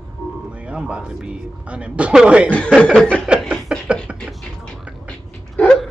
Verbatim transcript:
Like, I'm about to be unemployed.